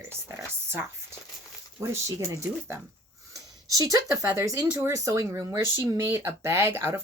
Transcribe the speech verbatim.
that are soft. What is she going to do with them? She took the feathers into her sewing room, where she made a bag out of